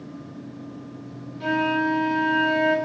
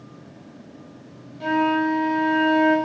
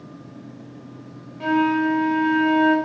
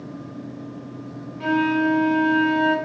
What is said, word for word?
(no speech)